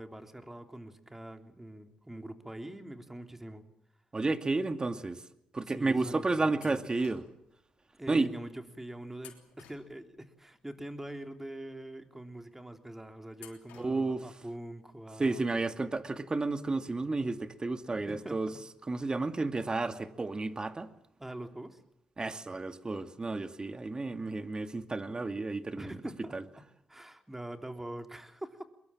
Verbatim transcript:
de bar cerrado con música, mm, como un grupo ahí, me gusta muchísimo. Oye, hay que ir entonces. Porque me Sí, gustó, son, pero es la única vez que he ido. No, eh, y digamos, yo fui a uno de, es que eh, yo tiendo a ir de, con música más pesada, o sea, yo voy como a, a uff. punk o Sí, sí, a... me habías contado. Creo que cuando nos conocimos me dijiste que te gustaba ir a estos, ¿cómo se llaman? Que empieza a darse puño y pata. ¿A los pocos? Eso, a los pueblos. No, yo sí, ahí me, me, me desinstalan la vida y termino en el hospital. No, tampoco.